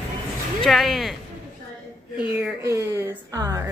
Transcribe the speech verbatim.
Giant. Here is our